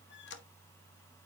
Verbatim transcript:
(no speech)